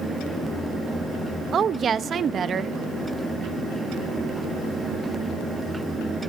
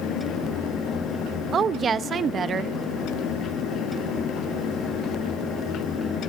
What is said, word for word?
Oh yes, I'm better.